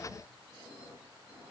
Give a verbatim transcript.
(no speech)